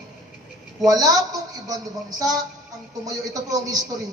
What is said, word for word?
Wala pong ibang ibang isa ang tumayo. Ito po ang history.